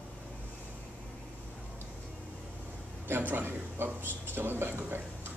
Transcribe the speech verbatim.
Down front here. Oh, still in the back. Okay.